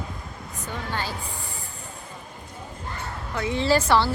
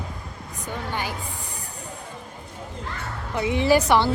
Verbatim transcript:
So nice. ಒಳ್ಳೆ song